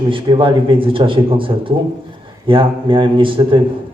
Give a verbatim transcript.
Śpiewali w międzyczasie koncertu. Ja miałem niestety